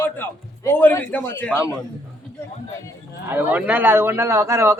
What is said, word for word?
ஒவ்வொரு விஷயமா அது ஒண்ணு இல்ல அது ஒண்ணு இல்ல உட்கார உட்கார